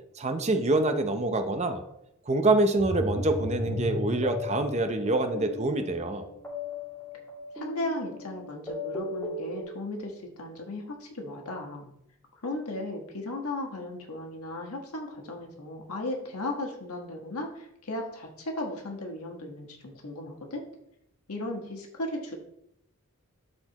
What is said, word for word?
잠시 유연하게 넘어가거나 공감의 신호를 먼저 보내는 게 오히려 다음 대화를 이어가는 데 도움이 돼요. 상대방 입장을 먼저 물어보는 게 도움이 될 수 있다는 점이 확실히 와닿아. 그런데 비상상황 관련 조항이나 협상 과정에서 아예 대화가 중단되거나 계약 자체가 무산될 위험도 있는지 좀 궁금하거든? 이런 리스크를